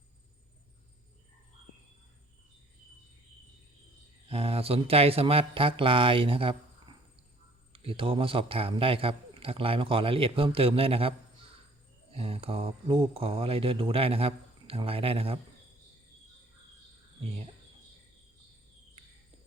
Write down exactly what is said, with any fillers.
สนใจสามารถทักไลน์นะครับหรือโทรมาสอบถามได้ครับทักไลน์มาขอรายละเอียดเพิ่มเติมได้นะครับขอรูปขออะไรเดินดูได้นะครับทางไลน์ได้นะครับนี่